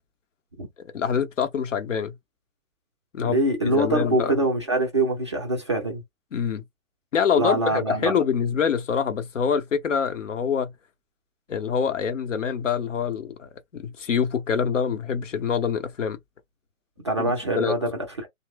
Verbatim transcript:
الاحداث بتاعته مش عجباني، ان هو ليه؟ اللي هو ضرب زمان بقى. وكده ومش عارف ايه ومفيش احداث فعليا. امم لا لو لا ضرب لا هيبقى حلو لا. بالنسبه لي الصراحه، بس هو الفكره ان هو اللي هو ايام زمان بقى، اللي هو ال- السيوف والكلام ده، ما بحبش النوع ده من الافلام. انا بعشق النوع ده من المسلسلات. الافلام.